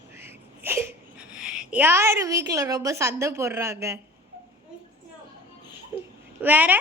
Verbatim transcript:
யார் வீட்டில் ரொம்ப சண்டை போடுறாங்க? வேற